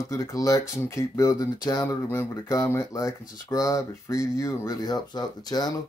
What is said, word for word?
through the collection. Keep building the channel. Remember to comment, like, and subscribe. It's free to you and really helps out the channel.